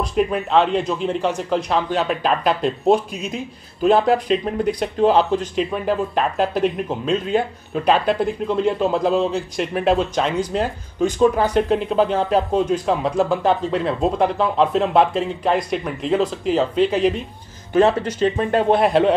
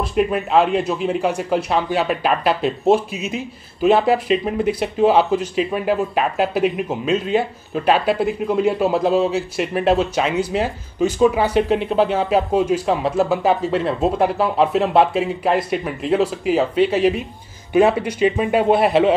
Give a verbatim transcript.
Statement आ रही है जो कि मेरे ख्याल से कल शाम को यहाँ पे टैप टैप पे पोस्ट की गई थी। तो यहाँ पे आप स्टेटमेंट में देख सकते हो, आपको जो स्टेटमेंट है वो टैप टैप पे देखने को मिल रही है। तो टैप टैप पे देखने को मिली है तो मतलब होगा कि स्टेटमेंट है वो चाइनीज में है। तो इसको ट्रांसलेट करने के बाद यहाँ पे आपको जो इसका मतलब बनता है आपको एक बार मैं वो बता देता हूँ और फिर हम बात करेंगे क्या ये स्टेटमेंट रियल हो सकती है या फेक है ये भी। तो यहाँ पे जो स्टेटमेंट है वो है हेलो